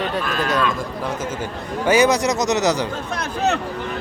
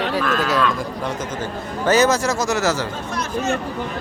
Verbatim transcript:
এটা একটু দেখা যাবে ভাই, এই বাচ্চাটা কত দেওয়া যাবে?